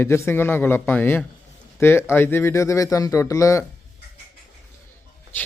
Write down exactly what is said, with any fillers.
major Singh ਉਹਨਾਂ ਕੋਲ ਆਪਾਂ ਆਏ ਆ ਤੇ ਅੱਜ ਦੀ ਵੀਡੀਓ ਦੇ ਵਿੱਚ ਤੁਹਾਨੂੰ ਟੋਟਲ